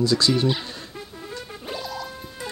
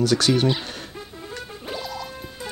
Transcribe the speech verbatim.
excuse me.